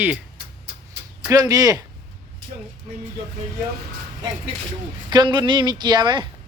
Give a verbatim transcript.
เครื่องดีเครื่องไม่มีหยดไม่เยิ้มแห้งคลิปไปดูเครื่องรุ่นนี้มีเกียร์ไหม